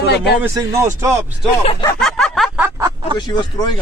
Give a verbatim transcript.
So oh the mom God. is saying, no, stop, stop. Because she was throwing